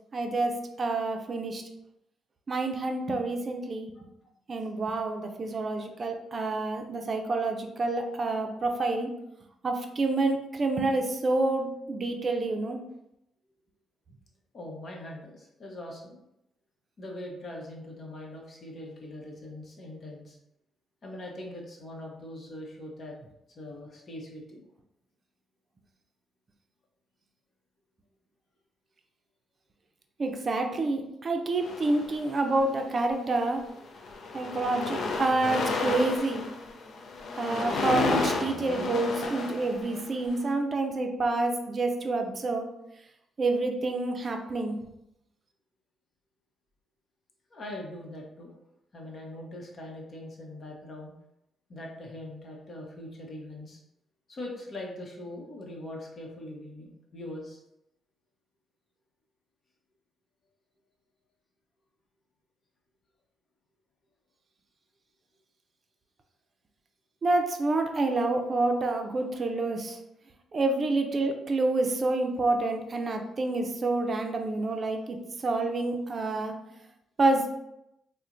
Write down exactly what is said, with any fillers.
I just uh, finished Mindhunter recently, and wow, the physiological, uh, the psychological uh, profiling of human criminal is so detailed. You know, Oh, Mindhunters is awesome. The way it drives into the mind of serial killer is ins- intense. I mean, I think it's one of those uh, shows that uh, stays with you. exactly. I keep thinking about the character psychology. Uh, it's crazy uh, how much detail goes into every scene. Sometimes I pause just to observe everything happening. I do that too. I mean, I notice tiny things in background that hint at uh, future events. So it's like the show rewards carefully viewing viewers. That's what I love about uh, good thrillers. Every little clue is so important and nothing is so random, you know, like it's solving a puzzle.